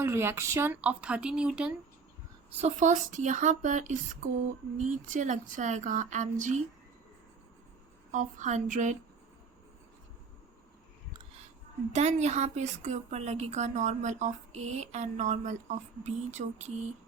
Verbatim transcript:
Reaction of thirty Newton. So first यहाँ पर इसको नीचे लग जाएगा M G of hundred, then यहाँ पे इसके ऊपर लगेगा normal of A and normal of B जो कि